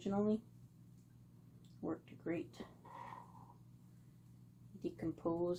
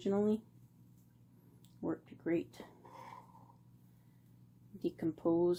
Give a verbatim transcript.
originally. Worked great. Decomposed.